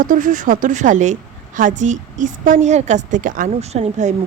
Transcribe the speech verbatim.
সতেরোশো সতেরো সালে হাজি ইস্পানিয়ার কাছ থেকে আনুষ্ঠানিকভাবে